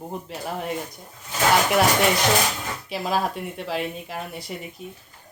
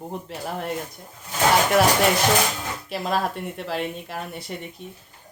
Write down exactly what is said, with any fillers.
বহুত বেলা হয়ে গেছে। কালকে রাতে এসেও ক্যামেরা হাতে নিতে পারিনি, কারণ এসে দেখি